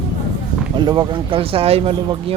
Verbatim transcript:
Maluwag ang kalsada, maluwag yun.